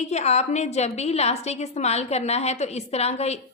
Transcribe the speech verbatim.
कि आपने जब भी इलास्टिक इस्तेमाल करना है तो इस तरह का